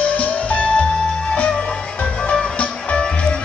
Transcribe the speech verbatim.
(no speech)